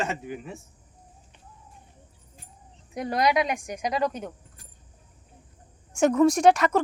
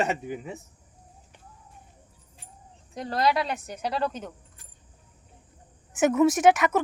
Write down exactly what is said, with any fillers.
হাত দিবেন হ্যাঁ সে লয়াটা লেছে সেটা রকি দাও সে ঘুমসিটা ঠাকুর